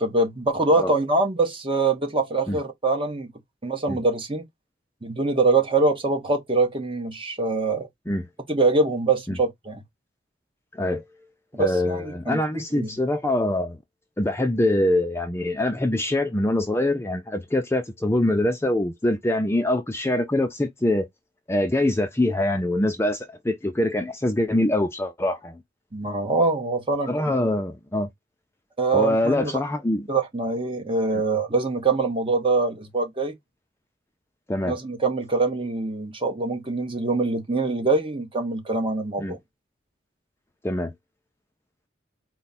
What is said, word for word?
ب- باخد وقت اه. اي نعم، بس آه، بيطلع في مم. الاخر فعلا. كنت مثلا مم. مدرسين بيدوني درجات حلوه بسبب خطي، لكن مش آه، مم. خطي بيعجبهم بس مش مم. اكتر يعني. ايوه. بس يعني آه، انا كانت. عن نفسي بصراحه بحب، يعني انا بحب الشعر من وانا صغير. يعني قبل كده طلعت في طابور المدرسه وفضلت يعني ايه القي الشعر كده، وكسبت آه، جايزه فيها يعني، والناس بقى سقفت لي وكده. كان احساس جميل قوي بصراحه يعني. ما اه هو فعلا بصراحه جميل. اه. آه، هو لا المهم بقى بصراحه. كده احنا ايه، آه لازم نكمل الموضوع ده الاسبوع الجاي. تمام. لازم نكمل كلام ال- ان شاء الله ممكن ننزل يوم الاثنين اللي جاي نكمل كلام عن الموضوع. مم. تمام.